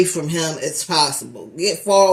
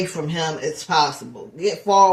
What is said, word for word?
from him as possible. Get forward.